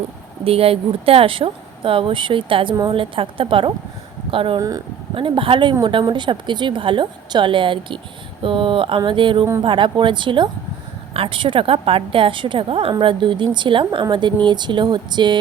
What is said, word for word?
দীঘায় ঘুরতে আসো তো অবশ্যই তাজমহলে থাকতে পারো, কারণ মানে ভালোই, মোটামুটি সব কিছুই ভালো চলে আর কি। তো আমাদের রুম ভাড়া পড়েছিল আটশো টাকা পার ডে, আটশো টাকা। আমরা দুই দিন ছিলাম, আমাদের নিয়েছিল হচ্ছে